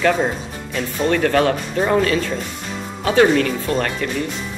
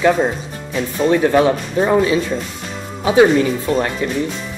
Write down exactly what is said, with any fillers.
discover and fully develop their own interests, other meaningful activities,